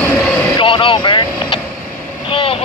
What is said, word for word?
What's going on, man?